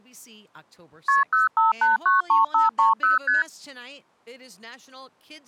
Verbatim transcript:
B C October sixth. And hopefully you won't have that big of a mess tonight. It is National Kids